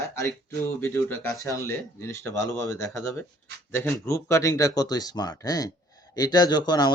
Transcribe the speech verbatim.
আরেকটু ভিডিওটা কাছে আনলে জিনিসটা ভালোভাবে দেখা যাবে। দেখেন গ্রুপ কাটিংটা কত স্মার্ট। হ্যাঁ, এটা যখন